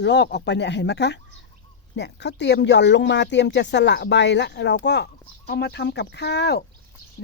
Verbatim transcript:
ลอกออกไปเนี่ยเห็นไหมคะเนี่ยเขาเตรียมหย่อนลงมาเตรียมจะสละใบแล้วเราก็เอามาทำกับข้าว